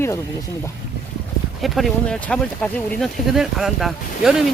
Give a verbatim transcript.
이라도 보겠습니다. 해파리 오늘 잠을 때까지 우리는 퇴근을 안 한다. 여름이